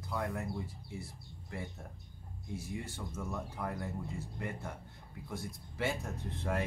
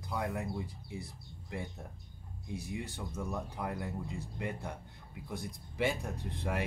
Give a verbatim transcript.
Thai language is better. His use of the Thai language is better because it's better to say